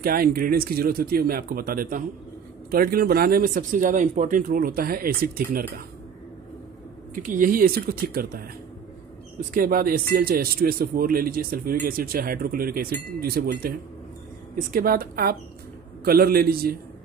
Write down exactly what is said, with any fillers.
क्या इंग्रेडिएंट्स की जरूरत होती है मैं आपको बता देता हूँ। टॉयलेट क्लीनर बनाने में सबसे ज़्यादा इंपॉर्टेंट रोल होता है एसिड थिकनर का, क्योंकि यही एसिड को थिक करता है। उसके बाद एस सी एल चाहे H two S O four ले लीजिए, सल्फ्यूरिक एसिड चाहे हाइड्रोक्लोरिक एसिड जिसे बोलते हैं। इसके बाद आप कलर ले लीजिए,